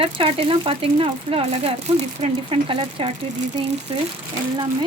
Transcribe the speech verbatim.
Colour chart எல்லாம் பார்த்தீங்கன்னா அவ்வளோ அழகாக இருக்கும். Different different colour chart designs எல்லாமே